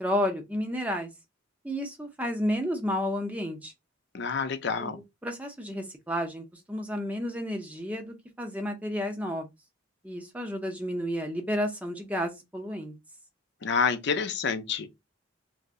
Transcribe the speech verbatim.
petróleo e minerais, e isso faz menos mal ao ambiente. Ah, legal. O processo de reciclagem costuma usar menos energia do que fazer materiais novos, e isso ajuda a diminuir a liberação de gases poluentes. Ah, interessante.